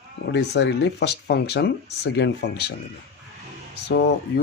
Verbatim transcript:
ನೋಡಿ ಸರ್, ಇಲ್ಲಿ first function, second function ಇಲ್ಲಿ. ಸೊ